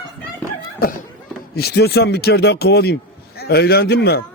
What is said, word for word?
İstiyorsan bir kere daha kovalayayım. Eğlendin mi?